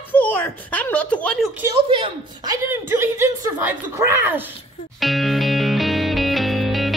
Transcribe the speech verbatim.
for? I'm not the one who killed him. I didn't do it. He didn't survive the crash.